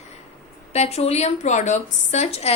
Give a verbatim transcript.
Petroleum products such as